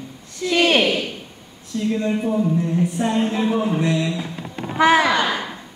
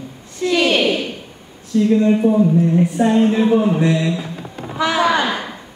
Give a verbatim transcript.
시 시그널 뽐내 사인을 뽐내 한